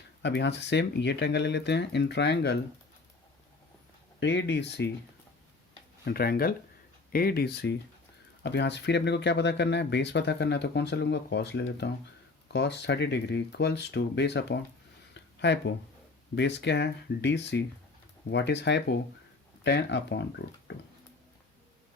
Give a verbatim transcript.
अब यहाँ से सेम ये ट्रायंगल ले लेते हैं। In triangle A D C, in triangle A D C. अब यहाँ से फिर अपने को क्या पता करना है, बेस पता करना है। तो कौन सा लूँगा, कॉस ले लेता हूँ। Cos thirty degree equals to base upon hypo. Base क्या है, D C. What is hypo, ten upon root two.